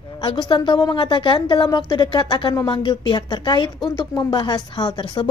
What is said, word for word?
Agus Tantomo mengatakan dalam waktu dekat akan memanggil pihak terkait untuk membahas hal tersebut.